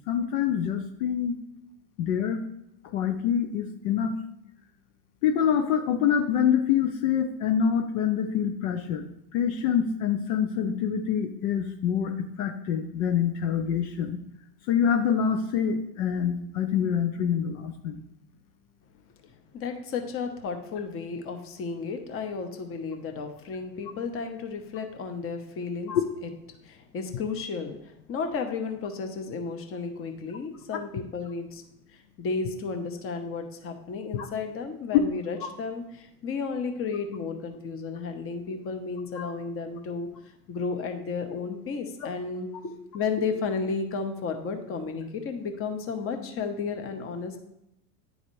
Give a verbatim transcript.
Sometimes just being there quietly is enough. People often open up when they feel safe and not when they feel pressure. Patience and sensitivity is more effective than interrogation. So you have the last say, and I think we're entering in the last minute. That's such a thoughtful way of seeing it. I also believe that offering people time to reflect on their feelings it is crucial. Not everyone processes emotionally quickly. Some people need days to understand what's happening inside them. When we rush them, we only create more confusion. Handling people means allowing them to grow at their own pace, and when they finally come forward, communicate, it becomes a much healthier and honest